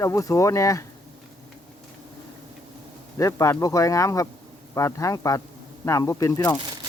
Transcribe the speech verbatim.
อาวุโสเนี่ยเล็บปาดบ่ค่อยงามครับปาดทางปาดน้ำบ่เป็นพี่น้อง